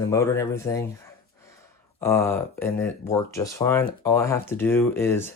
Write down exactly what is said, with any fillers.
the motor and everything, uh, and it worked just fine. All I have to do is